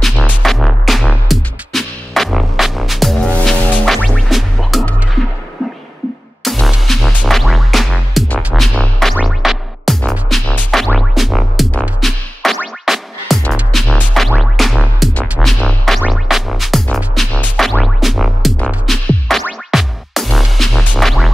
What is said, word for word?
(no speech)